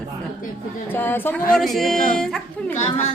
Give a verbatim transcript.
자, 선무 어르신.